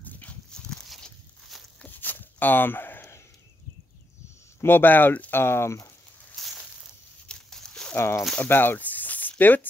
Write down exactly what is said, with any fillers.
um, more about um, um, about spirits.